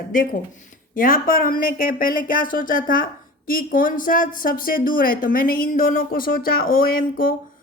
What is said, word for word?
देखो यहाँ पर हमने क्या पहले क्या सोचा था कि कौन सा सबसे दूर है, तो मैंने इन दोनों को सोचा, ओ एम को